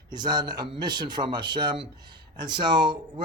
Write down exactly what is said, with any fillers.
He's on a mission from Hashem. And so